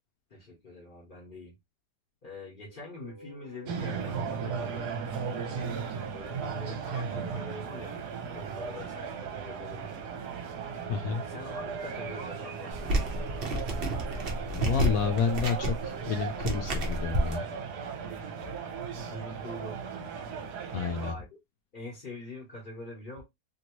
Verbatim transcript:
Teşekkür ederim abi, ben de iyiyim. Ee, geçen gün bir film izledim de. Hı hı. Vallahi ben daha çok bilim kurgu seviyorum ya. Aynen. Abi, en sevdiğim kategori biliyor musun?